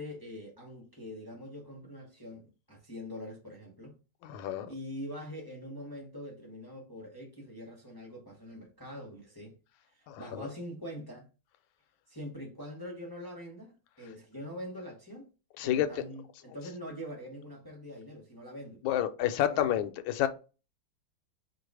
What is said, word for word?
eh, aunque digamos yo compre una acción a cien dólares, por ejemplo, Ajá. y baje en un momento determinado por X o Y razón, algo pasó en el mercado, yo sé, bajó a cincuenta, siempre y cuando yo no la venda, eh, si yo no vendo la acción, Sigue no, te- no, entonces no llevaría ninguna pérdida de dinero si no la vendo. Bueno, exactamente, exactamente.